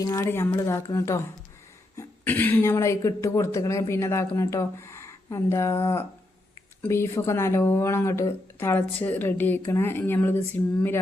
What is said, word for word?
ഇങ്ങാട് നമ്മൾ ഇതാക്കണം കേട്ടോ, നമ്മളതിലേക്ക് ഇട്ട് കൊടുത്തിക്കണേ. പിന്നെ ഇതാക്കണം കേട്ടോ, എന്താ ബീഫൊക്കെ നല്ലോണം അങ്ങോട്ട് തിളച്ച് റെഡി ആയിക്കണേ. ഇനി നമ്മളിത് സിമ്മിൽ